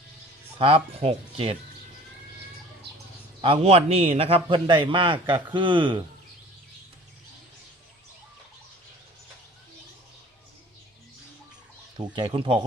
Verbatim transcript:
ครับหกเจ็ดอางวดนี้นะครับเพิ่นได้มากก็คือถูกใจคุณพ่อ